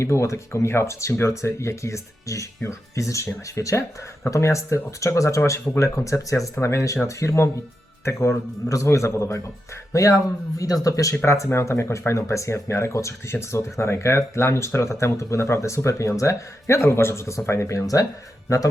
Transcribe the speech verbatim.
Nie było takiego Michała przedsiębiorcy, jaki jest dziś już fizycznie na świecie. Natomiast od czego zaczęła się w ogóle koncepcja zastanawiania się nad firmą i tego rozwoju zawodowego? No ja idąc do pierwszej pracy miałem tam jakąś fajną pensję w miarę, około trzy tysiące złotych na rękę. Dla mnie cztery lata temu to były naprawdę super pieniądze. Ja nadal uważam, że to są fajne pieniądze. Natomiast